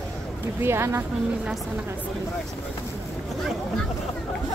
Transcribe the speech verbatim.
Bibi, anak ng nila sa nakasal.